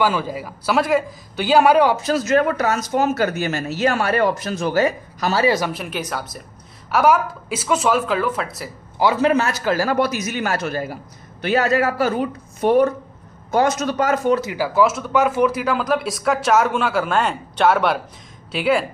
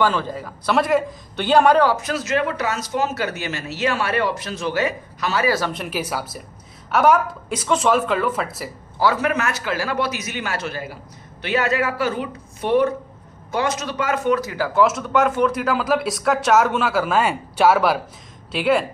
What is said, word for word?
One हो जाएगा। समझ गए? तो ये हमारे ऑप्शंस जो है वो ट्रांसफॉर्म कर दिए मैंने, ये हमारे ऑप्शंस हो गए हमारे अजम्पशन के हिसाब से। अब आप इसको सॉल्व कर लो फट से और फिर मैच कर लेना, बहुत इजीली मैच हो जाएगा। तो ये आ जाएगा आपका root four cos two the power four theta. Cos two the power four theta मतलब इसका चार गुना करना है, चार बार, ठीक है।